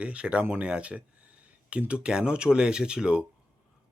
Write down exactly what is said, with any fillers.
সেটা মনে আছে। কিন্তু কেন চলে এসেছিল